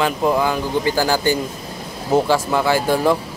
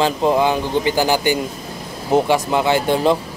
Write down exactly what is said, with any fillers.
Man po ang gugupitan natin bukas mga ka-idol, no?